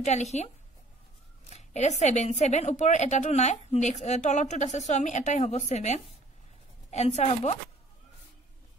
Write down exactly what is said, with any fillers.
এটা লিখিম এটা seven seven উপৰ এটাটো নাই নেক্সট তলৰটোত আছে সো আমি এটাই হ'ব seven आंसर হ'ব